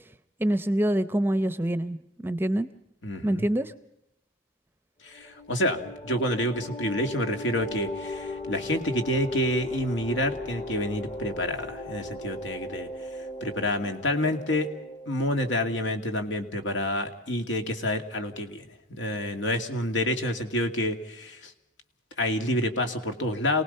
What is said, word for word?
en el sentido de cómo ellos vienen, ¿me entienden? ¿Me Ujú. entiendes? O sea, yo cuando le digo que es un privilegio me refiero a que la gente que tiene que inmigrar tiene que venir preparada. En el sentido, tiene que estar preparada mentalmente, monetariamente también preparada y tiene que saber a lo que viene. Eh, no es un derecho en el sentido de que hay libre paso por todos lados.